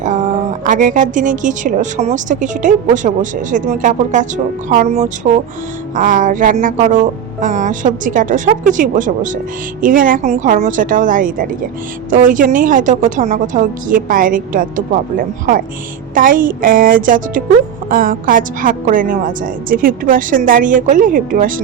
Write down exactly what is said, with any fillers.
আগেকার দিনে কী ছিল, সমস্ত কিছুটাই বসে বসে, সে তুমি কাপড় কাচো, ঘর মোছো, আর রান্না করো, সবজি কাটো, সব কিছুই বসে বসে। ইভেন এখন ঘর মোছাটাও দাঁড়িয়ে দাঁড়িয়ে। তো ওই জন্যই হয়তো কোথাও না কোথাও গিয়ে পায়ের একটু এত প্রবলেম হয়। তাই যতটুকু কাজ ভাগ করে নেওয়া যায়, যে ফিফটি পার্সেন্ট দাঁড়িয়ে করলে ফিফটি পার্সেন্ট